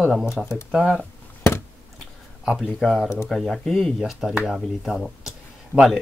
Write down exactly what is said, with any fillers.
Damos a aceptar, aplicar lo que hay aquí y ya estaría habilitado. Vale,